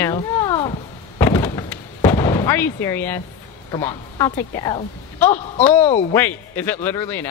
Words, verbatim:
No. No. Are you serious? Come on. I'll take the L. Oh! Oh, wait. Is it literally an L?